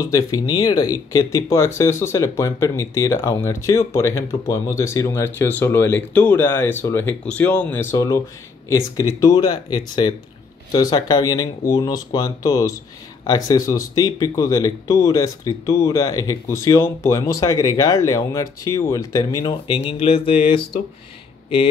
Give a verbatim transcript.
definir qué tipo de acceso se le pueden permitir a un archivo. Por ejemplo, podemos decir un archivo es solo de lectura, es solo ejecución, es solo escritura, etcétera. Entonces acá vienen unos cuantos accesos típicos de lectura, escritura, ejecución. Podemos agregarle a un archivo el término en inglés de esto